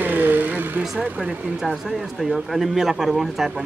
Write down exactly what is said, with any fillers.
एक दुई सय कहिले तीन चार सय यस्तै हो। अनि मेला पर्व चार पाँच